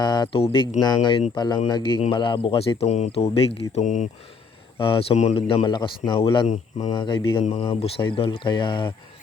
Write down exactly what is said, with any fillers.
uh, tubig na ngayon pa lang naging malabo kasi itong tubig, itong uh, sumunod na malakas na ulan mga kaibigan, mga boss idol. Kaya